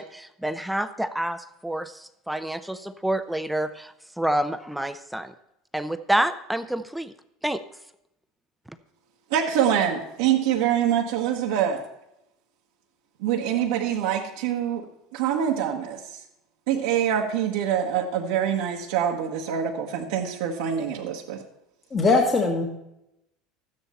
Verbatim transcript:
then have to ask for financial support later from my son. And with that, I'm complete. Thanks. Excellent. Thank you very much, Elizabeth. Would anybody like to comment on this? I think A A R P did a, a, a very nice job with this article, and thanks for finding it, Elizabeth. That's an